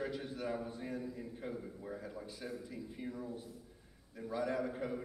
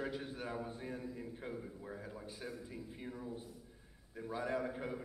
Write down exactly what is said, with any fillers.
Stretches that I was in in COVID, where I had like seventeen funerals. Then right out of COVID,